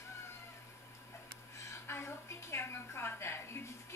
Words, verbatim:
I hope the camera caught that. You just